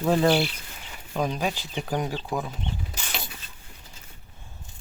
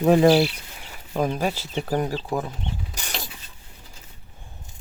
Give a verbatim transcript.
валяється. Вон, бачите, комбікорм.